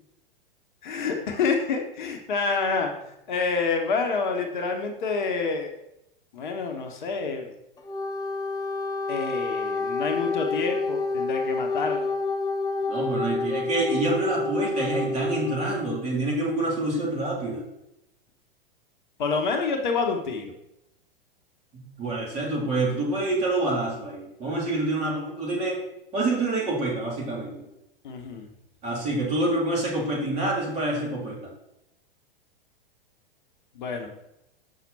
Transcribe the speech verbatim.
Nada, eh, bueno, literalmente, bueno, no sé, eh, no hay mucho tiempo, tendré que matarla. No, pero no hay que, es que ella abre la puerta y ahí están entrando. Tienen que buscar una solución rápida. Por lo menos yo te voy a dar un tiro. Bueno, exacto, pues tú puedes irte a los balazos ahí. Vamos a decir que tú tienes una, tú tienes, vamos a decir que tú tienes una escopeta, básicamente. Uh-huh. Así que tú duermes con esa escopeta y nada te supera esa escopeta. Bueno.